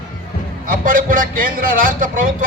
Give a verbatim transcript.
అప్పటికి కూడా కేంద్ర రాష్ట్ర ప్రభుత్వం